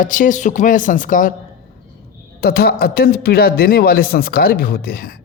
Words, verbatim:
अच्छे सुखमय संस्कार तथा अत्यंत पीड़ा देने वाले संस्कार भी होते हैं।